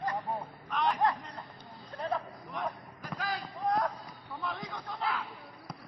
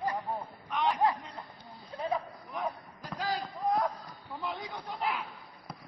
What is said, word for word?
Bravo. Ah, nella. Nella. Toma, Rico, toma.